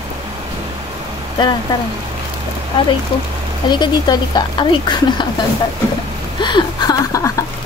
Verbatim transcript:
Tara, tara. Aray ko. Halika dito, halika. Aray ko na.